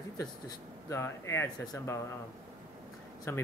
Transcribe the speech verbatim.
I think this, this uh, ad says something about um, somebody